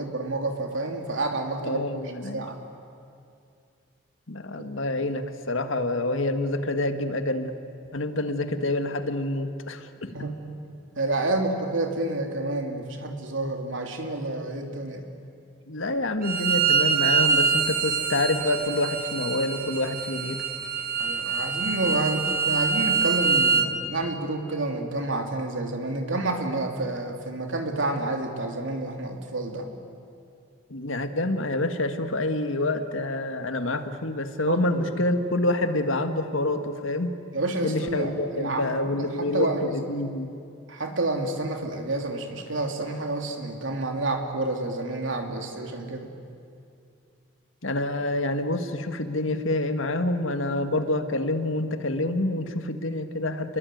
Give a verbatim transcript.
البرمجة ف- فاهم، فقعد على المكتب اه 24 ساعة. لا، الله يعينك الصراحة. وهي المذاكرة دي هتجيب أجلنا، هنفضل نذاكر تقريبا لحد ما نموت. العيال مختفية فين هي كمان؟ مفيش حد ظاهر، معايشين ولا ايه الدنيا؟ لا يا عم، الدنيا تمام معاهم، بس انت كنت عارف بقى، كل واحد في موال وكل واحد في دنيته. أيوة، عايزين عايزين نتكلم، نعمل جروب كده ونتجمع تاني زي زمان، نتجمع في الم... في في المكان بتاعنا عادي بتاع زمان واحنا أطفال ده. يعني هتجمع يا باشا، اشوف اي وقت آه، انا معاكم فيه، بس هما المشكلة ان كل واحد بيبقى عنده حواراته، فاهم؟ يا باشا اللي نستنى، شغال بقى واللي حتى بيروح لو واللي بيجي. حتى لو هنستنى في الأجازة مش مشكلة، بس أهم حاجة بس نتجمع نلعب كورة زي زمان، نلعب بلاي ستيشن كده. انا يعني بص، شوف الدنيا فيها ايه معاهم، انا برضو هكلمهم وانت كلمهم ونشوف الدنيا كده حتى.